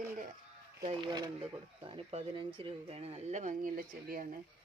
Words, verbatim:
ഇതിൻ്റെ തൈകളുണ്ട് കൊടുക്കാൻ. പതിനഞ്ച് രൂപയാണ്. നല്ല ഭംഗിയുള്ള ചെടിയാണ്.